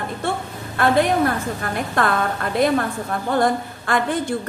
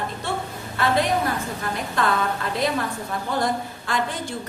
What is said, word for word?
Itu ada yang menghasilkan nektar, ada yang menghasilkan polen, ada juga